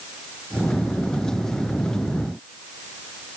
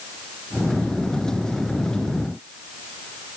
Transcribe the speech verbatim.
(no speech)